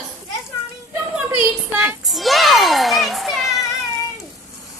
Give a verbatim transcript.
Yes, Mommy. Don't want to eat snacks. Yes. Next time.